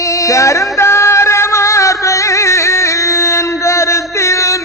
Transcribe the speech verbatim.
கருந்தார மார்பை